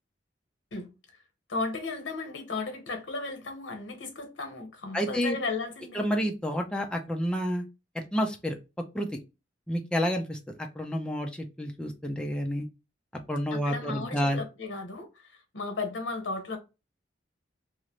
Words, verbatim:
తోటకెళ్తామండి. తోటకి ట్రక్‌లో వెళ్తాము. అన్నీ తీసుకొస్తాము. అయితే కంపల్సరీ ఇక్కడ వెళ్ళాల్సిందే. మరి ఈ తోట, అక్కడున్న అట్మాస్ఫియర్, ప్రకృతి మీకెలాగనిపిస్తది? అక్కడున్న మామిడి చెట్లు చూస్తుంటే గాని, అక్కడున్న అక్కడ వాతావరణం, మామిడి గాలి చెట్లొకటే గాదు. మా పెద్దమ్మ వాళ్ళ తోటలో